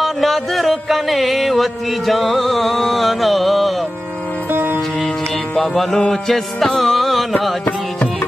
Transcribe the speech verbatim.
नजर कने वती जाना जी जी पवनो चेस्ताना जी जी